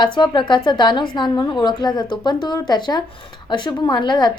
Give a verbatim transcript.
पाचवा प्रकारचा दानव स्नान म्हणून ओळखला जातो, पण तो त्याच्या अशुभ मानला जातो.